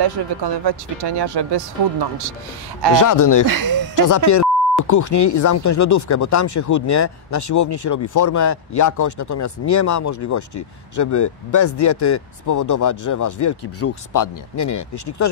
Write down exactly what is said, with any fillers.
Należy wykonywać ćwiczenia, żeby schudnąć. E... Żadnych. Trzeba zapierdolić do kuchni i zamknąć lodówkę, bo tam się chudnie, na siłowni się robi formę, jakość, natomiast nie ma możliwości, żeby bez diety spowodować, że wasz wielki brzuch spadnie. Nie, nie. Jeśli ktoś